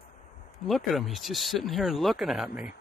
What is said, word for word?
Look at him, he's just sitting here looking at me.